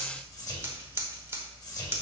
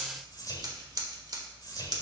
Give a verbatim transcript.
C, C.